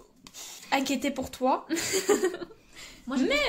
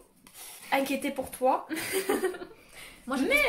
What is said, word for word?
inquiétée pour toi. Moi, je mais